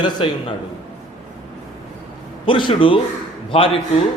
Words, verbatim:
శిరస్సు అయి ఉన్నాడు. పురుషుడు భార్యకు